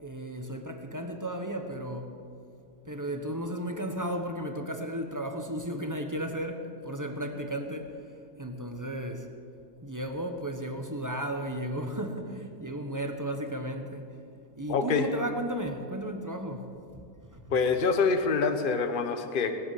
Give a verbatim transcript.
Eh, soy practicante todavía, pero, pero de todos modos es muy cansado porque me toca hacer el trabajo sucio que nadie quiere hacer por ser practicante. Entonces llego, pues llego sudado y llego, llego muerto básicamente. ¿Y okay. tú cómo te va? Cuéntame, cuéntame tu trabajo. Pues yo soy freelancer, hermano, así que